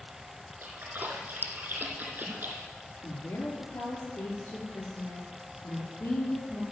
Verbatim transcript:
where the clouds taste of Christmas and the faintest